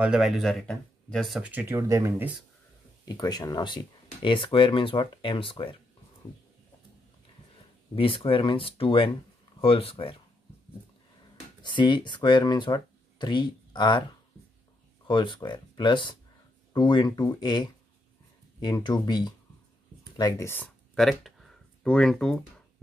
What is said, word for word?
all the values are written. Just substitute them in this equation. Now see, a square means what? M square. B square means two n whole square. C square means what? three r whole square plus two into a into b, like this, correct? two into